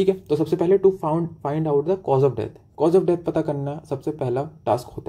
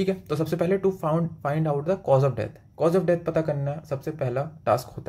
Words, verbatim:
ठीक है। तो सबसे पहले to found find out the cause of death, cause of death पता करना सबसे पहला टास्क होता है।